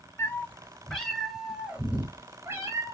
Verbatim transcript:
(no speech)